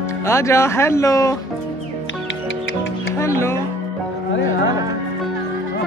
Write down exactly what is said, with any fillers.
आजा। Hello hello. अरे यार